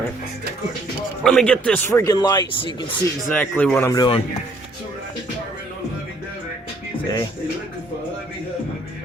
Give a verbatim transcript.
Let me get this freaking light so you can see exactly what I'm doing. See?